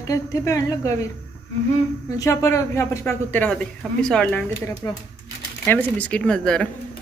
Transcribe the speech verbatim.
कितने पैन लगा वीर छापर छापर छपा के उत्ते रख दे, आपे साड़ लैणगे तेरा भरा। है वैसे बिस्किट मजेदार है।